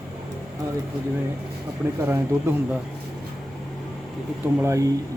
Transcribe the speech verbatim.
ਆ ਦੇਖੋ ਜਿਵੇਂ ਆਪਣੇ ਘਰਾਂ 'ਚ ਦੁੱਧ ਹੁੰਦਾ ਤੇ ਉੱਤੋਂ ਮਲਾਈ